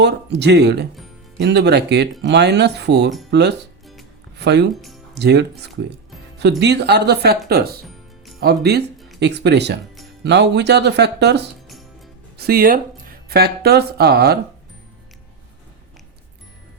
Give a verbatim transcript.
Four Z in the bracket minus four plus five z square. So these are the factors of this expression. Now which are the factors? See here, factors are